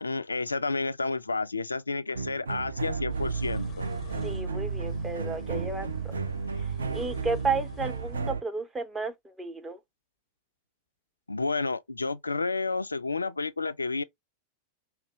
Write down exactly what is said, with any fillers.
Mm, esa también está muy fácil. Esas tiene que ser Asia cien por ciento. Sí, muy bien, Pedro, ya llevas dos. ¿Y qué país del mundo produce más vino? Bueno, yo creo, según una película que vi,